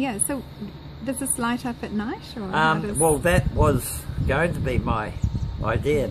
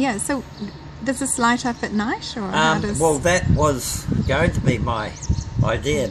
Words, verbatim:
Yeah, so does this light up at night? Or um, how does... Well, that was going to be my idea.